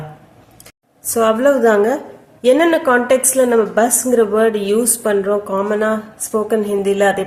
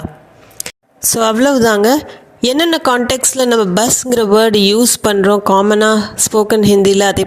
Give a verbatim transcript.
So அவ்வளவுதாங்க. என்னென்ன கான்டெக்ஸ்டில் நம்ம பஸ்ங்கிற வேர்டு யூஸ் பண்ணுறோம் காமனாக ஸ்போக்கன் ஹிந்தியில், அதே